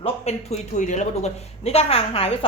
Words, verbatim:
ลบเป็นทุยๆเดี๋ยวเรามาดูกันนี่ก็ห่างหายไป